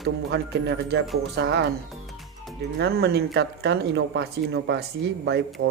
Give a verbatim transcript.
pertumbuhan kinerja perusahaan dengan meningkatkan inovasi-inovasi baik produk